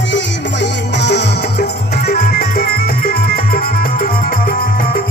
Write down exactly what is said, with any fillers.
(no speech)